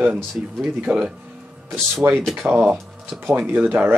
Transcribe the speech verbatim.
turn, so you've really got to persuade the car to point the other direction.